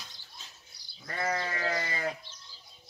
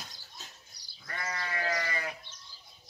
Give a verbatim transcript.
(no speech)